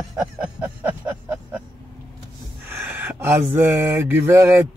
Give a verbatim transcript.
אז גברת